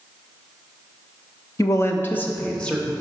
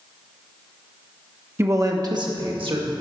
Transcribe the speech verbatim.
He will anticipate certain